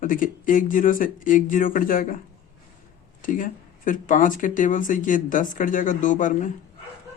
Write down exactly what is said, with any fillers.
और देखिए एक जीरो से एक जीरो कट जाएगा, ठीक है। फिर पाँच के टेबल से ये दस कट जाएगा दो बार में,